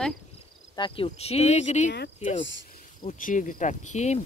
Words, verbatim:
Tá aqui o tigre. O, o tigre tá aqui.